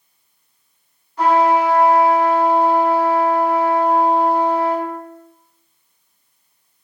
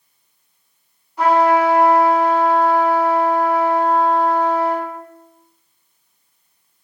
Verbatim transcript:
(no speech)